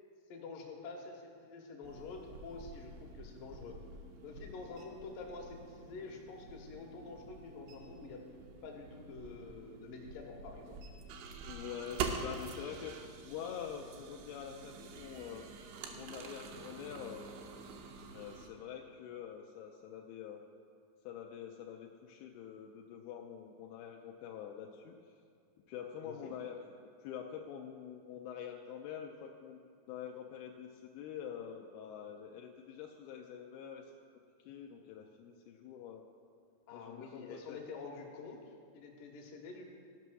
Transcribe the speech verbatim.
C'est dangereux, pas assez aseptisé, c'est dangereux, trop aussi, je trouve que c'est dangereux. Donc vivre dans un monde totalement aseptisé, je pense que c'est autant dangereux que vivre dans un monde où il n'y a pas du tout de, de médicaments, par exemple. Ouais, bah, c'est vrai que moi, pour revenir à la question, euh, mon arrière-grand-mère, euh, euh, c'est vrai que euh, ça, ça l'avait... Euh, Ça l'avait, ça l'avait touché de, de, de voir mon, mon arrière-grand-père euh, là-dessus. Et puis après, moi, mon arrière, puis après, pour mon, mon arrière-grand-mère, une fois que mon arrière-grand-père est décédé, euh, bah, elle, elle était déjà sous Alzheimer et c'était compliqué, donc elle a fini ses jours euh, dans Ah une maison oui, de elle s'en retraite. était rendue compte qu'il était décédé du coup?